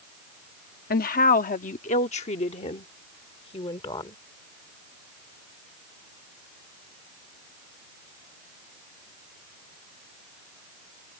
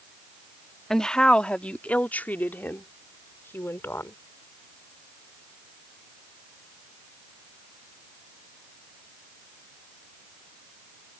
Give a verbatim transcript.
"And how have you ill-treated him?" he went on.